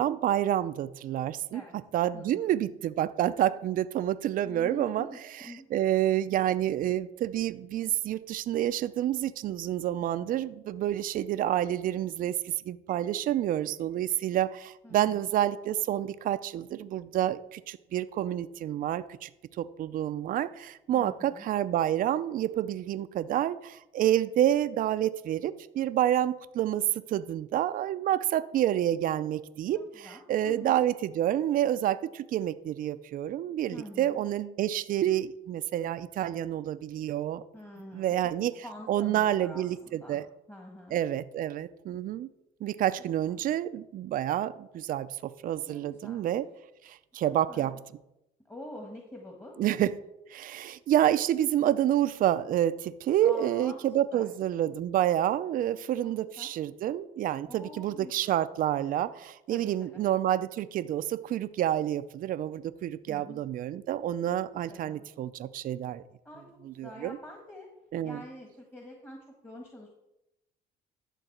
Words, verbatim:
Tam bayramdı hatırlarsın. Evet. Hı Hatta hı. dün mü bitti? Bak ben takvimde tam hatırlamıyorum ama, Hımm. eee, yani, eee, tabii biz yurt dışında yaşadığımız için uzun zamandır bö böyle şeyleri ailelerimizle eskisi gibi paylaşamıyoruz. Dolayısıyla Hı ben hı. özellikle son birkaç yıldır burada küçük bir komünitem var, küçük bir topluluğum var. Hı Muhakkak hı. her bayram yapabildiğim kadar evde davet verip bir bayram kutlaması tadında, maksat bir araya gelmek deyip, Çok güzel. Hı eee, hı. davet ediyorum ve özellikle Türk yemekleri yapıyorum. Hı Birlikte hı. onların eşleri mesela İtalyan olabiliyor ve, Hımm. hani, Mutfağın onlarla tanıyorlar birlikte aslında. de Hı hı. Evet, evet. Hı hı. Birkaç gün önce bayağı güzel bir sofra Ne güzel. hazırladım ve kebap Süper. yaptım. O! Ne kebabı? Ya, işte, bizim Adana Urfa, eee, tipi, eee, A! kebap Süper. hazırladım bayağı, eee, fırında Süper. pişirdim. Yani, tabii ki O! buradaki şartlarla. Ne Tabii, bileyim, tabii. normalde Türkiye'de olsa kuyruk yağıyla yapılır ama burada kuyruk Hı yağı hı. bulamıyorum da ona Evet. alternatif olacak şeyler, A, eee, çok güzel. Ya, buluyorum. ben de, Evet. yani, Türkiye'deyken çok yoğun çalış